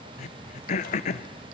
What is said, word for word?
(no speech)